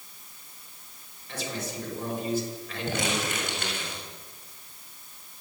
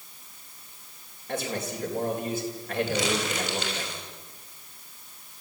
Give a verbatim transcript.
As for my secret worldviews, I had no reason to